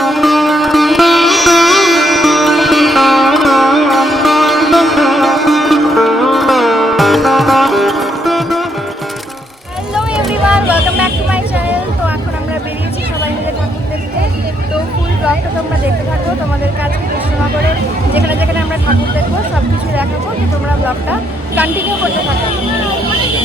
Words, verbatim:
যেখানে যেখানে আমরা ঠাকুর দেখবো সব কিছু দেখাবো, তো তোমরা ব্লগটা কন্টিনিউ করতে থাকো।